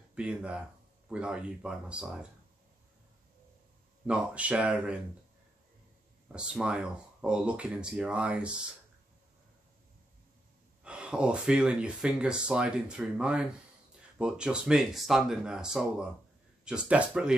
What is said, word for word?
being there without you by my side. Not sharing a smile or looking into your eyes or feeling your fingers sliding through mine, but just me standing there solo, just desperately